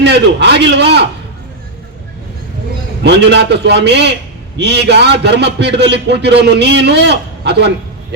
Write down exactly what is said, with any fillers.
ಆಗಿಲ್ವಾ? ಮಂಜುನಾಥ ಸ್ವಾಮಿ, ಈಗ ಧರ್ಮಪೀಠದಲ್ಲಿ ಕುಳಿತಿರೋನು ನೀನು ಅಥವಾ